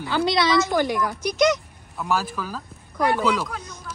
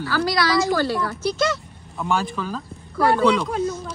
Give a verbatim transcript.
अब मिरांज खोलेगा, ठीक है? अब मांझ खोलना, खोलो खोलो।